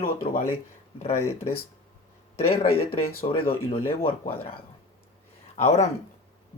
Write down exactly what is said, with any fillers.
el otro vale raíz de tres, tres raíz de tres sobre dos y lo elevo al cuadrado. Ahora